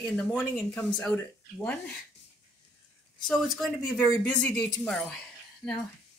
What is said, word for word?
in the morning and comes out at one. So it's going to be a very busy day tomorrow. Now,